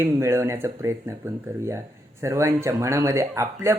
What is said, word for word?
मिळवण्याचा प्रयत्न पण करूया. सर्वांच्या मनामध्ये आपल्या